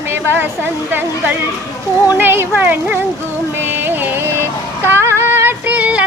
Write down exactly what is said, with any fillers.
வசந்தங்கள் பூனை வணங்குமே.